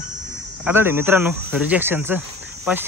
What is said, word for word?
आता मित्रांनो रिजेक्शनचं पाचशे